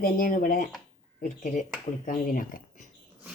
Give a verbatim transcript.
തന്നെയാണ് ഇവിടെ എടുക്കൽ കുളിക്കാൻ ഇതിനൊക്കെ.